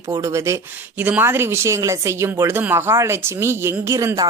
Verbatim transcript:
போடுவது, இது மாதிரி விஷயங்களை செய்யும் பொழுது மகாலட்சுமி எங்கிருந்தாலும்